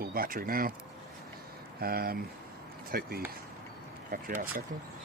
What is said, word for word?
Battery now. Um, take the battery out a second.